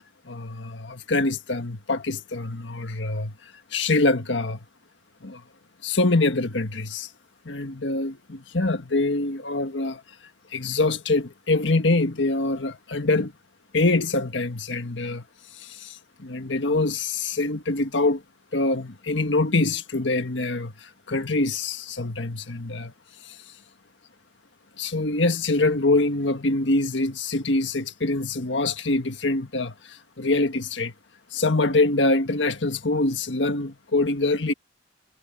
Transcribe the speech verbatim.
uh, Afghanistan, Pakistan, or uh, Sri Lanka, uh, so many other countries. And uh, yeah, they are uh, exhausted every day. They are underpaid sometimes, and uh, and you know sent without um, any notice to their uh, countries sometimes. And uh, so yes, children growing up in these rich cities experience vastly different uh, realities, right? Some attend uh, international schools, learn coding early,